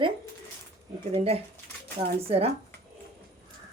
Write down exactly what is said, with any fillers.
നമുക്കിതിൻ്റെ കാണിച്ചു തരാം.